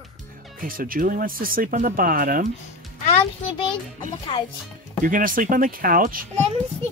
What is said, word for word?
Okay, so Julie wants to sleep on the bottom. I'm sleeping on the couch. You're going to sleep on the couch? And I'm going to sleep